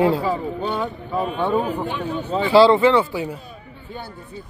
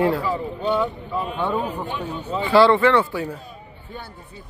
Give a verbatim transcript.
خروف خروف وفطيمة خروفين وفطيمة. في عندي في